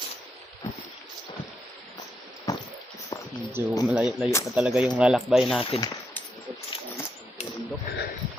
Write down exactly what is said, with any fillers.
Medyo malayo-layo pa talaga yung lalakbay natin.